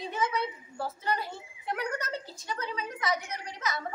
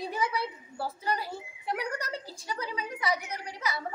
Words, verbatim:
पिंधा बस्त्र नहीं से किसी परिमाण साहय कर